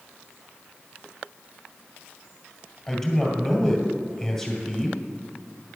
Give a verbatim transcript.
I do not know it, answered he.